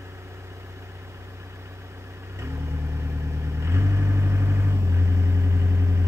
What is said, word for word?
(no speech)